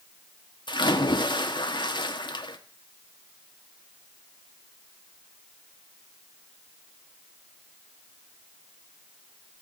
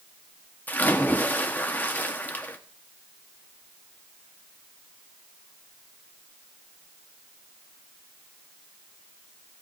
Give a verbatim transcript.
(no speech)